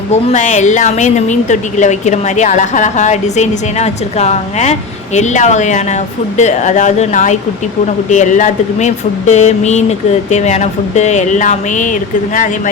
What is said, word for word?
பொம்மை எல்லாமே இந்த மீன் தொட்டிக்குள்ளே வைக்கிற மாதிரி அழகழகாக டிசைன் டிசைனாக வச்சுருக்காங்க. எல்லா வகையான ஃபுட்டு, அதாவது நாய்க்குட்டி பூனைக்குட்டி எல்லாத்துக்குமே ஃபுட்டு, மீனுக்கு தேவையான ஃபுட்டு எல்லாமே இருக்குதுங்க. அதே மாதிரி